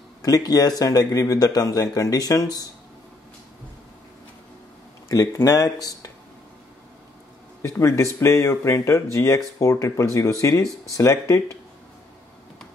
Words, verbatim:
Click yes and agree with the terms and conditions. Click next. It will display your printer G X four thousand series. Select it.